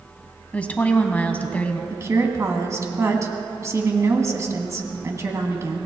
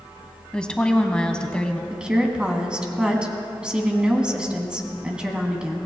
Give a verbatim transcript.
It was twenty-one miles to thirty. The curate paused, but, receiving no assistance, ventured on again.